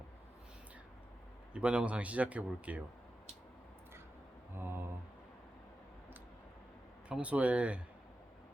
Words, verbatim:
이번 영상 시작해 볼게요. 어, 평소에